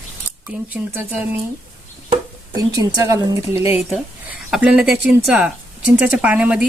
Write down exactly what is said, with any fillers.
तीन चिंचाचं मी तीन चिंचा घालून घेतलेल्या आहे इथं. आपल्याला त्या चिंचा चिंचाच्या पाण्यामध्ये